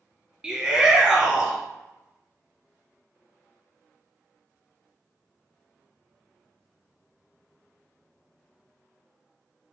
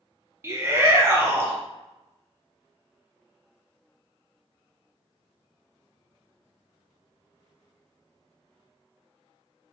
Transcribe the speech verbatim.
Yeah!